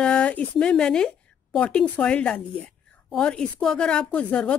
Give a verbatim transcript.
इसमें मैंने potting soil डाली है और इसको अगर आपको ज़रूरत